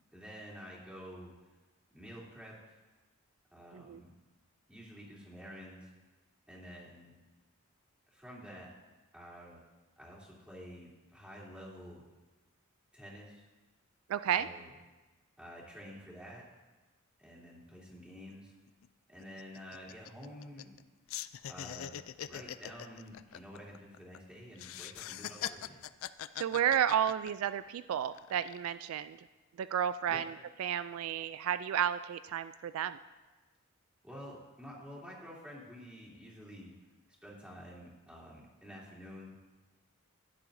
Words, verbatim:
Then I go meal prep, um, mm-hmm. usually do some errands, and then from that, uh, I also play high level tennis. So Okay. uh, I train for that, and then play some games, and then uh, get home, uh, write down, you know, what I'm gonna do for the next day, and wake up and do it all over again. So where are all of these other people that you mentioned? The girlfriend, the Yeah. family, how do you allocate time for them? Well, my well, my girlfriend, we usually spend time um, in the afternoon